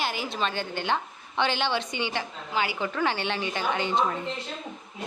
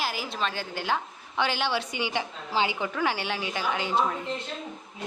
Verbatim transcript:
Arrange ಮಾಡಿರೋದಿದೆಲ್ಲ ಅವರೆಲ್ಲ ಒರೆಸಿ ನೀಟಾಗಿ ಮಾಡಿಕೊಟ್ರು, ನಾನೆಲ್ಲ ನೀಟಾಗಿ ಅರೇಂಜ್ ಮಾಡಿದ್ದೀನಿ.